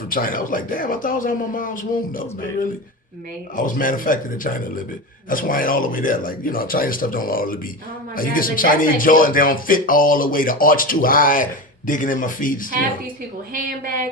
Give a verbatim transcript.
from China. I was like, damn, I thought I was out my mom's womb. No, not really. Maybe. I was manufactured in China a little bit. That's why I ain't all the way there. Like, you know, Chinese stuff don't all the be. Oh my like, God, you get some Chinese like Jordans, they don't fit all the way. The arch too high, digging in my feet. Half you know. These people handbags.